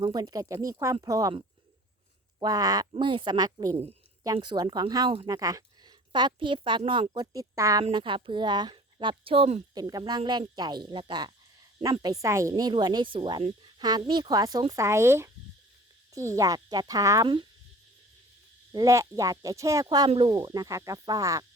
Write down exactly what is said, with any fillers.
ของเพิ่นก็จะมีความพร้อมกว่ามือสมัครเล่นอย่างสวนของเฮานะคะฝากพี่ฝากน้องกดติดตามนะคะเพื่อรับชมเป็นกำลังแรงใจแล้วก็นำไปใส่ในรั้วในสวนหากมีข้อสงสัยที่อยากจะถามและอยากจะแชร์ความรู้นะคะก็ฝาก